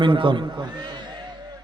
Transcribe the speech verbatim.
করে।